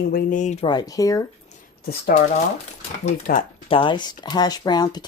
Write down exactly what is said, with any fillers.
we need right here. To start off, we've got diced hash brown potatoes.